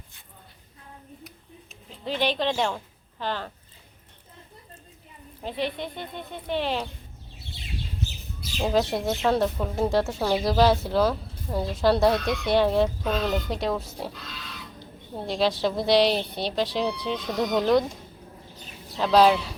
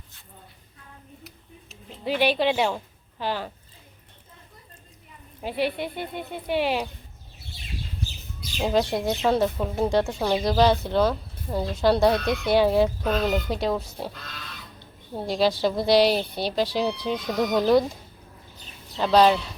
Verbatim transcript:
দুইটাই করে দাও। হ্যাঁ এবার সে যে সন্ধ্যা ফুল কিন্তু এত সময় জোবা ছিল, যে সন্ধ্যা হইতেছে আগে ফুলগুলো ফুটে উঠছে, যে গাছটা বুঝাই গেছি। এই পাশে হচ্ছে শুধু হলুদ, আবার